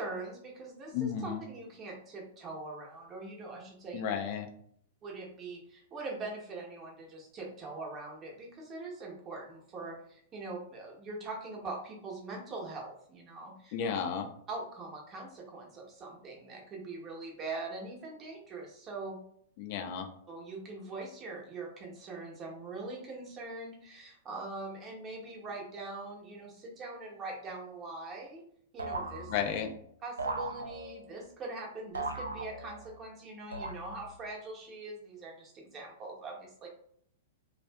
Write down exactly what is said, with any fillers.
concerns because this is Mhm. something you can't tiptoe around, or you don't, I should say, Right. wouldn't be wouldn't benefit anyone to just tiptoe around it because it is important for, you know, uh, you're talking about people's mental health, you know, um, Yeah. outcome, a consequence of something that could be really bad and even dangerous. So, Yeah. oh, you can voice your your concerns. I'm really concerned, um, and maybe write down, you know, sit down and write down why, you know, this Right. possibility, this could happen, this could be a consequence. You know, you know how fragile she is. These are just examples, obviously.